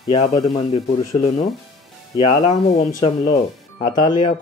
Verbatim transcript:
యాభై మంది పురుషులను యాలాము వంశంలో అతాలియా